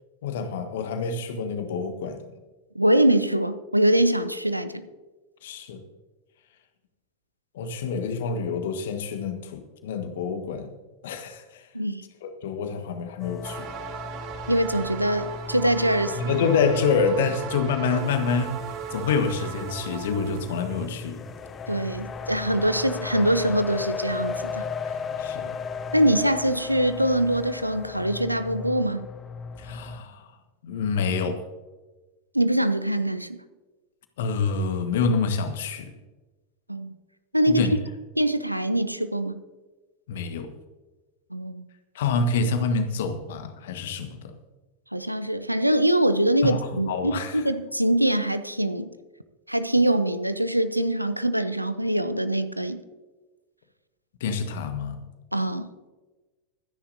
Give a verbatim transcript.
渥太华我还没去过那个博物馆。我也没去过，我有点想去来着。是我去每个地方旅游都先去那图那的博物馆，嗯，就渥太华没还没有去。因为总觉得就在这儿，你们就在这儿，但是就慢慢慢慢总会有时间去，结果就从来没有去。对，很多事很多时候都是这样子的。那你下次去多伦多的时候，考虑去大瀑布吗？没有，你不想去看看是吧？呃，没有那么想去。哦，那那个电我感觉电视台你去过吗？没有，哦，它好像可以在外面走吧，还是什么的，好像是，反正因为我觉得那个景，因好。为那个景点还挺还挺有名的，就是经常课本上会有的那个，电视塔吗？啊、